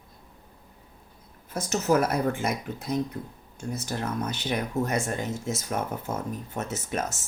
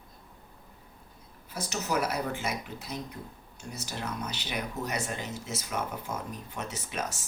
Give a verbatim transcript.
First of all, I would like to thank you to Mister Ram Ashray who has arranged this flower for me for this class.